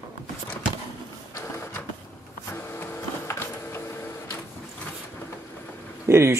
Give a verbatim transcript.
Here you